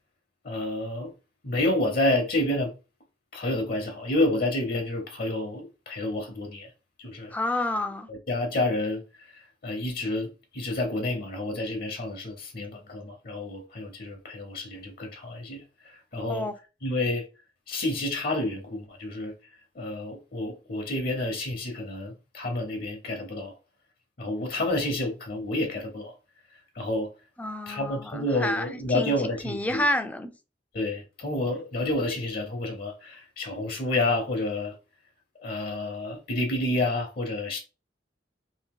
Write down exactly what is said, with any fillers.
呃，没有我在这边的朋友的关系好，因为我在这边就是朋友陪了我很多年，就是啊，家家人，呃，一直一直在国内嘛，然后我在这边上的是四年本科嘛，然后我朋友其实陪了我时间就更长一些，然后哦，因为信息差的缘故嘛，就是呃，我我这边的信息可能他们那边 get 不到，然后我他们的信息可能我也 get 不到，然后他们通啊，过我还了解我挺挺挺遗的信息，憾的。对，通过了解我的信息只能通过什么小红书呀，或者呃哔哩哔哩呀，或者